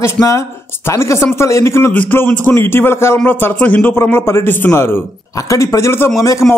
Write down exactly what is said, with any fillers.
కృష్ణ స్థానిక సంస్థల ఎన్నికలను దృష్టిలో ఉంచుకుని ఇటీవల కాలంలో తరచూ హిందూపురంలో పర్యటిస్తున్నారు. అక్కడి ప్రజలతో మమేకం